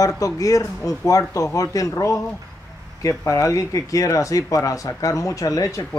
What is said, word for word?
Cuarto gear, un cuarto Holstein rojo, que para alguien que quiera así para sacar mucha leche, pues